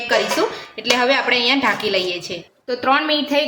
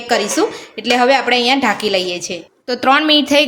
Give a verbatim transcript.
કરીશું એટલે હવે આપણે અહીંયા ઢાંકી લઈએ છીએ. તો ત્રણ મિનિટ થઈ